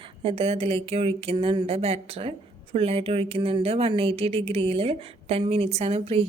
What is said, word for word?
ഇത് അതിലേക്ക് ഒഴിക്കുന്നുണ്ട്. ബാറ്റർ ഫുള്ളായിട്ട് ഒഴിക്കുന്നുണ്ട്. വൺ എയ്റ്റി ഡിഗ്രിയിൽ ടെൻ മിനിറ്റ്സാണ് പ്രീ